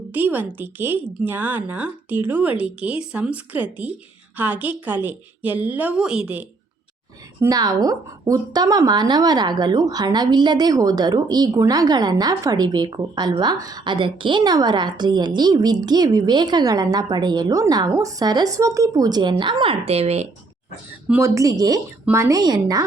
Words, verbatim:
ಬುದ್ಧಿವಂತಿಕೆ, ಜ್ಞಾನ, ತಿಳುವಳಿಕೆ, ಸಂಸ್ಕೃತಿ ಹಾಗೆ ಕಲೆ ಎಲ್ಲವೂ ಇದೆ. ನಾವು ಉತ್ತಮ ಮಾನವರಾಗಲು ಹಣವಿಲ್ಲದೆ ಹೋದರೂ ಈ ಗುಣಗಳನ್ನು ಪಡಿಬೇಕು ಅಲ್ವಾ? ಅದಕ್ಕೆ ನವರಾತ್ರಿಯಲ್ಲಿ ವಿದ್ಯೆ ವಿವೇಕಗಳನ್ನು ಪಡೆಯಲು ನಾವು ಸರಸ್ವತಿ ಪೂಜೆಯನ್ನು ಮಾಡ್ತೇವೆ. ಮೊದಲಿಗೆ ಮನೆಯನ್ನು